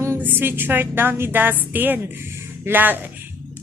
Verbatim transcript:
sweatshirt daw ni Dustin. La